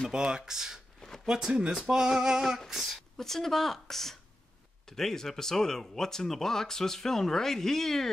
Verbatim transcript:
The box. What's in this box? What's in the box? Today's episode of What's in the Box was filmed right here.